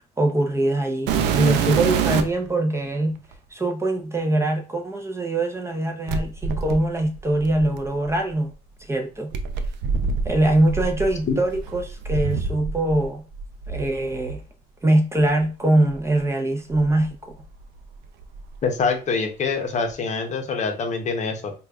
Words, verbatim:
ocurridas allí. Y lo supo dibujar bien porque él supo integrar cómo sucedió eso en la vida real y cómo la historia logró borrarlo, ¿cierto? Él, hay muchos hechos históricos que él supo eh, mezclar con el realismo mágico. Exacto, y es que, o sea, Cien años de soledad también tiene eso.